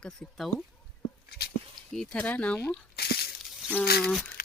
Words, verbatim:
ಸಿಗ್ತಾವು. ಈ ಥರ ನಾವು